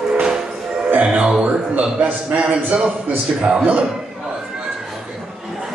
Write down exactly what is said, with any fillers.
And now a word from the best man himself, Mister Kyle Miller.